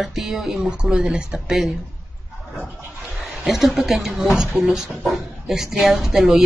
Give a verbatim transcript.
martillo y músculos del estapedio. Estos pequeños músculos estriados del oído